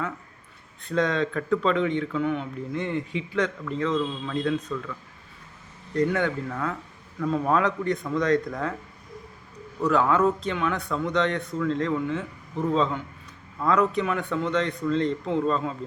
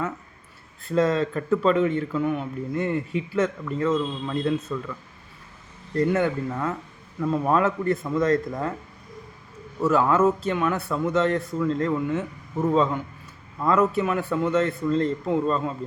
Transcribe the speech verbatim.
சில கட்டுப்பாடுகள் இருக்கணும் அப்படின்னு ஹிட்லர் அப்படிங்கிற ஒரு மனிதன் சொல்கிறான். என்ன அப்படின்னா, நம்ம வாழக்கூடிய சமுதாயத்தில் ஒரு ஆரோக்கியமான சமுதாய சூழ்நிலை ஒன்று உருவாகணும். ஆரோக்கியமான சமுதாய சூழ்நிலை எப்போ உருவாகும் அப்படின்னா